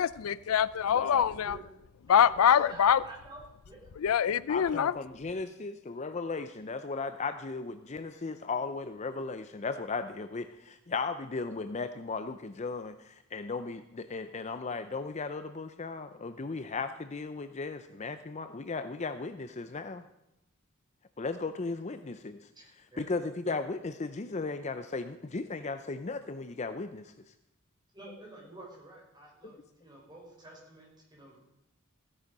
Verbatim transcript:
Testament, Captain. Hold on now. Bob, Bob, Bob. Yeah, he be in there. From Genesis to Revelation. That's what I, I deal with. Genesis all the way to Revelation. That's what I deal with. Y'all be dealing with Matthew, Mark, Luke, and John. And don't be, and, and I'm like, don't we got other books, y'all? Or do we have to deal with just Matthew, Mark? We got we got witnesses now. Well, let's go to his witnesses. Because if you got witnesses, Jesus ain't got to say Jesus ain't got to say nothing when you got witnesses. Look, you are correct. I, look, you know, both Testament, you know,